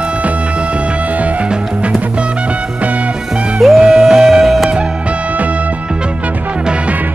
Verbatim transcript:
(no speech)